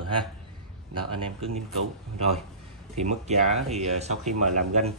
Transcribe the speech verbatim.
ha. Đó, anh em cứ nghiên cứu rồi. Thì mức giá thì sau khi mà làm gân